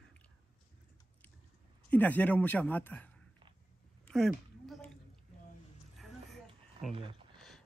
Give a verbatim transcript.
Y nacieron muchas matas. Eh,